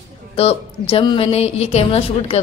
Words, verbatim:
तो जब मैंने ये कैमरा शूट कर